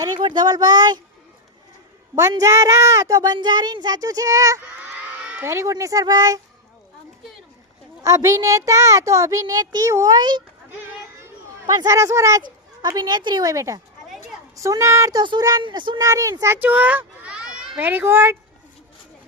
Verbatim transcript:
Very good Dhavalbhai. Banjara તો બંજારીન સાચું છે. Very good નિસરભાઈ. અભિનેતા તો અભિનેતી હોય પણ સરસ સ્વરાજ અભિનેત્રી હોય બેટા. સુનાર તો સુરાન સુનારીન સાચું. Very good.